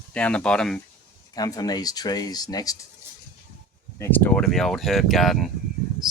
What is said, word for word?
down the bottom come from these trees next next door to the old herb garden.